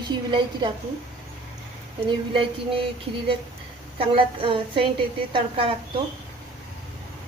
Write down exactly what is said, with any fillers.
अशी विलायची टाकू आणि विलायचीने खिरीला चांगला सेंट येते, तडका लागतो.